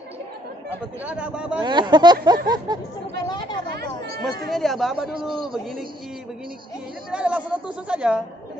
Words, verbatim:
Apa tidak ada aba-abanya? Kalau ada aba-aba. Mestinya dia aba-aba dulu, begini ki, begini ki. Tidak ada, langsung tusuk saja.